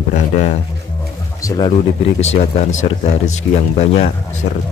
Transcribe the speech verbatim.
berada selalu diberi kesehatan serta rezeki yang banyak serta